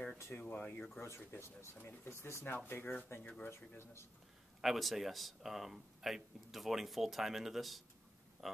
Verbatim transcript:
compared to uh, your grocery business? I mean, is this now bigger than your grocery business? I would say yes. Um, I'm devoting full time into this.